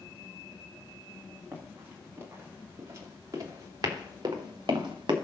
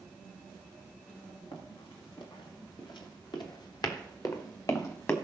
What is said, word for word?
(no speech)